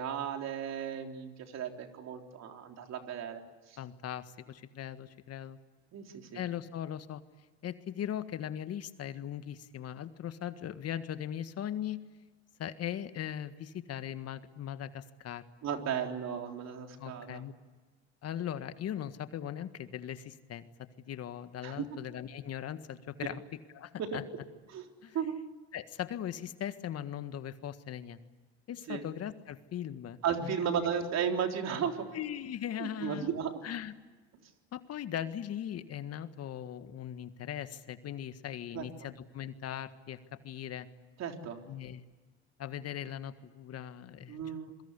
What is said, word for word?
Mi piacerebbe, ecco, molto a andarla a vedere. Fantastico, ci credo, ci credo. Sì, sì, Eh, sì. lo so, lo so. E ti dirò che la mia lista è lunghissima. Altro saggio viaggio dei miei sogni sa è, ehm, visitare il Mag Madagascar. Ma bello il Okay. Madagascar. Allora, io non sapevo neanche dell'esistenza, ti dirò, dall'alto della mia ignoranza geografica. Eh, sapevo esistesse, ma non dove fosse né niente. È stato Sì. grazie al film, Al film okay? Madagas eh, immaginavo. Sì. Immaginavo. Ma poi da lì lì è nato un interesse, quindi sai inizi a Bello. documentarti, a capire, Certo. ehm, a vedere la natura, ehm, ceh co co Mh.